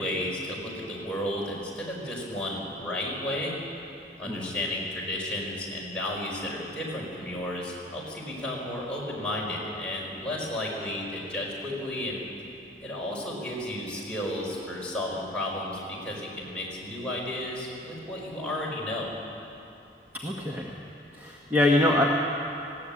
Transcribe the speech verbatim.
ways to look at the world instead of just one right way. Understanding traditions and values that are different from yours helps you become more open minded and less likely to judge quickly, and it also gives you skills for solving problems because you can mix new ideas with what you already know. Okay. Yeah, you know, I